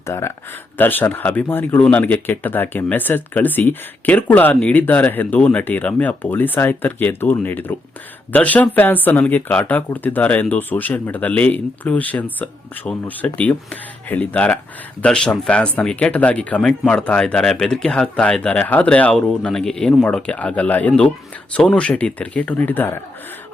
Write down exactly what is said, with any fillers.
ದರ್ಶನ್ ಅಭಿಮಾನಿಗಳು ನನಗೆ ಕೆಟ್ಟದಾಗಿ ಮೆಸೇಜ್ ಕಳಿಸಿ ಕಿರುಕುಳ ನೀಡಿದ್ದಾರೆ ಎಂದು ನಟಿ ರಮ್ಯಾ ಪೊಲೀಸ್ ಆಯುಕ್ತರಿಗೆ ದೂರು ನೀಡಿದರು. ದರ್ಶನ್ ಫ್ಯಾನ್ಸ್ ನನಗೆ ಕಾಟ ಕೊಡುತ್ತಿದ್ದಾರೆ ಎಂದು ಸೋಷಿಯಲ್ ಮೀಡಿಯಾದಲ್ಲಿ ಇನ್ಫ್ಲೂಯೆನ್ಸರ್ ಸೋನು ಶೆಟ್ಟಿ ಹೇಳಿದ್ದಾರೆ. ದರ್ಶನ್ ಫ್ಯಾನ್ಸ್ ನನಗೆ ಕೆಟ್ಟದಾಗಿ ಕಮೆಂಟ್ ಮಾಡ್ತಾ ಇದ್ದಾರೆ, ಬೆದರಿಕೆ ಹಾಕ್ತಾ ಇದ್ದಾರೆ, ಆದರೆ ಅವರು ನನಗೆ ಏನು ಮಾಡೋಕೆ ಆಗಲ್ಲ ಎಂದು ಸೋನು ಶೆಟ್ಟಿ ತಿರುಗೇಟು ನೀಡಿದ್ದಾರೆ.